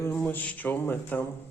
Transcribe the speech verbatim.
Дивимось, що ми там